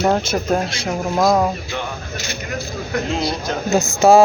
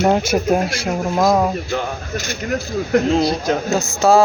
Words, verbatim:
Бачите, шаурма, достав.